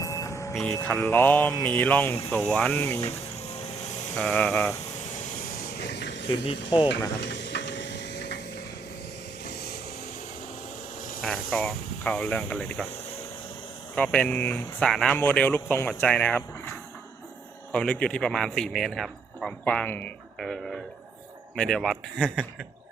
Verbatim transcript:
มีคันล้อมมีร่องสวนมีเอ่อพื้นที่โคกนะครับอ่าก็เข้าเรื่องกันเลยดีกว่าก็เป็นสระน้ำโมเดลรูปทรงหัวใจนะครับความลึกอยู่ที่ประมาณสี่เมตรครับความกว้างเออไม่ได้วัด